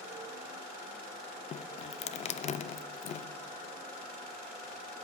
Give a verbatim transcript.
(no speech)